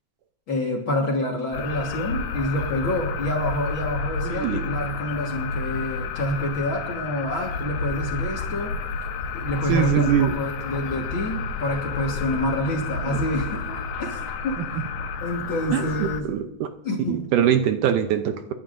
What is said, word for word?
eh, para arreglar la relación y lo pegó. Y abajo, y abajo decía la recomendación que ChatGPT da, como, ah, le puedes decir esto, le puedes sí, hablar sí, un sí. poco de, de ti para que pues suene más realista, así. Entonces... Pero lo intentó, lo intentó.